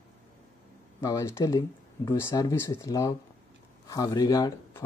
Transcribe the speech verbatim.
Baba is telling, do service with love, have regard for